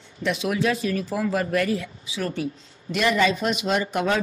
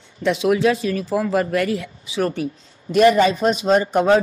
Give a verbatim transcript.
The soldiers' uniforms were very sloppy. Their rifles were covered